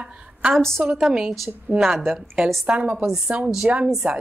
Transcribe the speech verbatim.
absolutamente nada. Ela está numa posição de amizade.